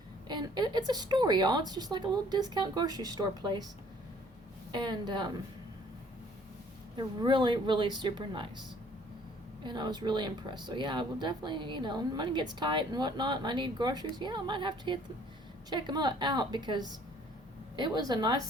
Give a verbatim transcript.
And it, it's a store, y'all. It's just like a little discount grocery store place. And um, they're really, really super nice. And I was really impressed. So yeah, I will definitely, you know, when money gets tight and whatnot, and I need groceries, yeah, I might have to hit the, check them out because it was a nice